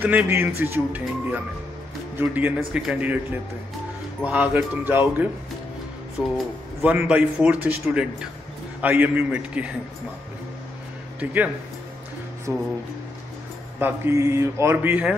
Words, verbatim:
जितने भी इंस्टीट्यूट हैं इंडिया में जो डीएनएस के कैंडिडेट लेते हैं, वहाँ अगर तुम जाओगे तो one by fourth student IMU met के हैं वहाँ पे, ठीक है। तो बाकी और भी हैं।